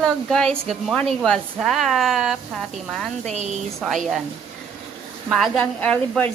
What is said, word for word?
Hello guys, good morning, what's up? Happy Monday. So ayan, maagang early bird